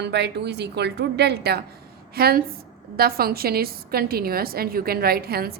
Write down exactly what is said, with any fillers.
one by two is equal to delta. Hence the function is continuous, and you can write hence